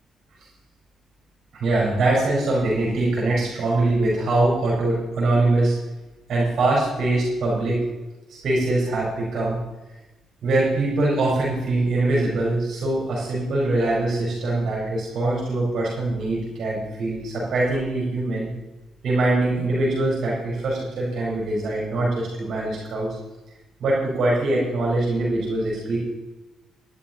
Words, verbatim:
Yeah, that sense of dignity connects strongly with how auto- autonomous and fast paced public spaces have become, where people often feel invisible. So, a simple, reliable system that responds to a personal need can feel surprisingly human, reminding individuals that infrastructure can be designed not just to manage crowds, but to quietly acknowledge individuals' experience.